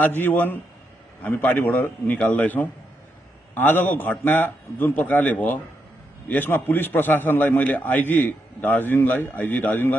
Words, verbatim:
आजीवन हामी पार्टीबाट निकाल्दैछौं। आजको घटना जुन प्रकारले भयो यसमा पुलिस प्रशासनलाई मैले आईजी दार्जिलिङलाई आईजी दार्जिलिङलाई